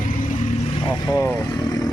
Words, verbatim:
โอ้โห